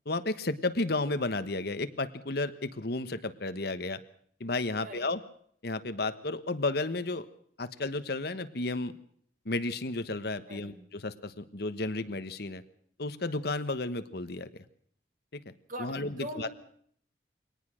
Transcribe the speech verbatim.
तो वहाँ पे एक सेटअप ही गाँव में बना दिया गया। एक पार्टिकुलर एक रूम सेटअप कर दिया गया कि भाई यहाँ पे राइट। आओ, यहाँ पे बात करो और बगल में जो आजकल जो चल रहा है ना पीएम मेडिसिन जो चल रहा है, पीएम राइट। जो सस्ता स जो जेनेरिक मेडिसिन है, तो उसका दुकान बगल में खोल दिया गया, ठीक है? गॉट वहाँ इट। लोग तो दिखवा